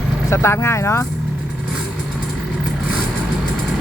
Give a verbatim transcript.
สตาร์ทง่ายเนาะ